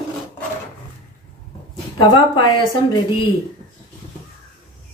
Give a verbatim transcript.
Tava payasam ready.